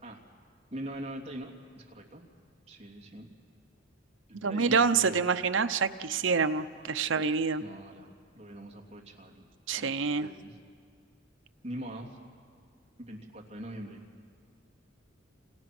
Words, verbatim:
Ah, mil novecientos noventa y uno, ¿es correcto? Sí, sí, sí. dos mil once, ¿te imaginas? Ya quisiéramos que haya vivido. No, lo hubiéramos aprovechado. Sí. Ni modo. veinticuatro de noviembre.